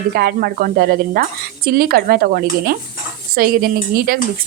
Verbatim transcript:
ಇದಕ್ಕೆ ಆ್ಯಡ್ ಮಾಡ್ಕೊತಾ ಇರೋದ್ರಿಂದ ಚಿಲ್ಲಿ ಕಡಿಮೆ ತೊಗೊಂಡಿದ್ದೀನಿ. ಸೊ ಈಗ ಇದನ್ನು ನೀಟಾಗಿ ಮಿಕ್ಸ್